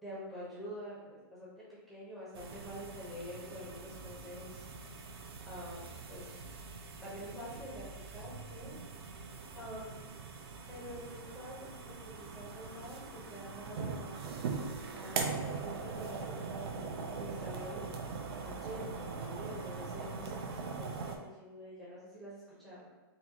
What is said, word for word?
de autoayuda, es bastante pequeño, bastante fácil de leer, con algunos consejos, ah, pues, también fácil de aplicar, ¿no? Ah, pero igual, utilizando más, pues ya ya no sé si las has escuchado.